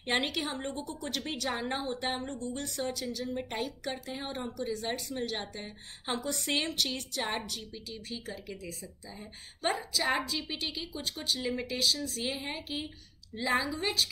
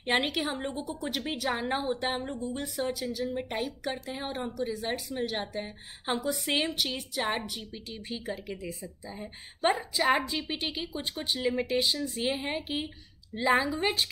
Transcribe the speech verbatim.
यानी कि हम लोगों को कुछ भी जानना होता है, हम लोग गूगल सर्च इंजन में टाइप करते हैं और हमको रिजल्ट्स मिल जाते हैं। हमको सेम चीज़ चैट जीपीटी भी करके दे सकता है। पर चैट जीपीटी की कुछ कुछ लिमिटेशंस ये हैं कि लैंग्वेज